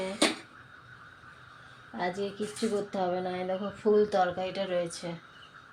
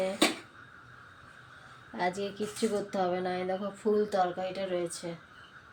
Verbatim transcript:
আজকে কিচ্ছু করতে হবে না। এই দেখো ফুল তরকারিটা রয়েছে।